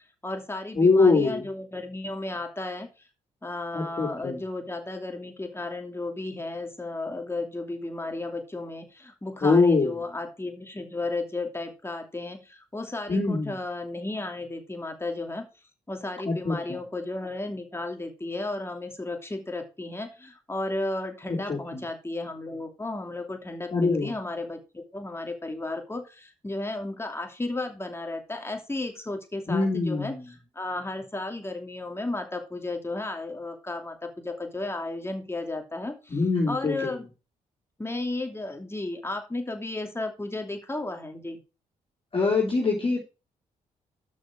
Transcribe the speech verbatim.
और सारी बीमारियाँ ओह! जो गर्मियों में आता है अच्छा, अ, अच्छा। जो ज़्यादा गर्मी के कारण जो भी है स अगर जो भी बीमारियाँ बच्चों में बुखारें जो ओह! आती है, विशेष ज्वर ज टाइप का आते हैं, वो सारे हुँ, को ठ हुँ। नहीं आने देती माता जो है। वो सारी अच्छा, अच्छा। बीमारियों को जो है निकाल देती है और हमें सुरक्षित रखती हैं और ठंडा अच्छा, अच्छा। पहुँचाती है हम लोगों को। हम लोग को ठंडक अरे मिलती है, वाह! हमारे बच्चों को, हमारे परिवार को जो है उनका आशीर्वाद बना रहता है। ऐसी एक सोच के साथ जो है हुँ। अ, हर साल गर्मियों में माता पूजा जो है आय अ, का माता पूजा का जो है आयोजन किया जाता है। हुँ, और सही कह रहे हैं। मैं ये ज जी, आपने कभी ऐसा पूजा देखा हुआ है? जी। अ, जी देखिए